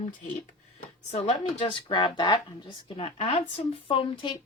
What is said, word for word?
tape. So let me just grab that. I'm just going to add some foam tape